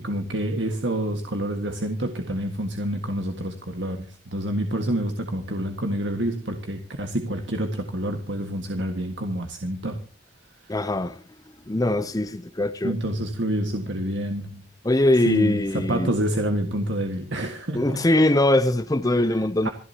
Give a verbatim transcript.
como que esos colores de acento que también funcionen con los otros colores. Entonces a mí por eso me gusta como que blanco, negro, gris, porque casi cualquier otro color puede funcionar bien como acento. Ajá. No, sí, sí te cacho. Entonces fluye súper bien. Oye, Sí, zapatos y... ese era mi punto débil. Sí, no, ese es el punto débil de un montón